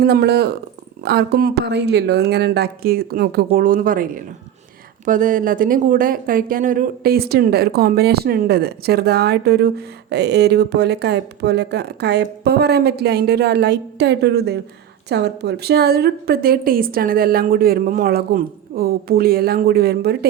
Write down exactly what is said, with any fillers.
നമ്മൾ ആർക്കും പറയില്ലല്ലോ ഇങ്ങനെ ഉണ്ടാക്കി നോക്കിക്കോളൂ എന്ന് പറയില്ലല്ലോ. അപ്പോൾ അത് എല്ലാത്തിൻ്റെയും കൂടെ കഴിക്കാനൊരു ടേസ്റ്റ് ഉണ്ട്, ഒരു കോമ്പിനേഷൻ ഉണ്ട്. അത് ചെറുതായിട്ടൊരു എരിവ് പോലെ കയപ്പ് പോലെ, കയപ്പ് പറയാൻ പറ്റില്ല, അതിൻ്റെ ഒരു ലൈറ്റായിട്ടൊരു ഇത് ചവർപ്പ് പോലെ, പക്ഷേ അതൊരു പ്രത്യേക ടേസ്റ്റാണ്. ഇതെല്ലാം കൂടി വരുമ്പോൾ മുളകും പുളി എല്ലാം കൂടി വരുമ്പോൾ ഒരു